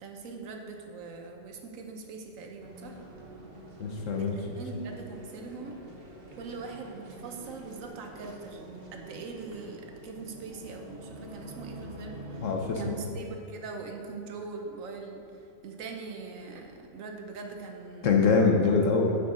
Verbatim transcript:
تمثيل براد بيت و... واسمه كيفن سبيسي تقريبا، صح؟ مش فاهم الاتنين بجد تمثيلهم كل واحد بيفصل بالظبط على الكاركتر. قد ايه ال- كيفن سبيسي، او مش فاكره كان اسمه ايه في الفيلم، اه مش كان اسمه. ستيبل كده وان كنترول، التاني براد بيت بجد كان كان جامد جامد قوي.